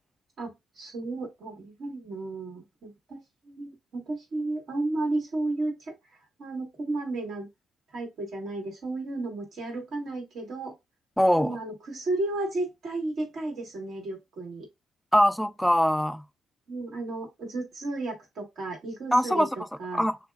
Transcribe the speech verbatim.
あ、そう、あ、偉いな。私私、あんまりそういうちゃあの、こまめなタイプじゃないで、そういうの持ち歩かないけど、でも、あおう。の、薬は絶対入れたいですね、リュックに。ああ、そっか。うん、あの、頭痛薬とか胃あ、そうか薬そうかそうか。とか、あ、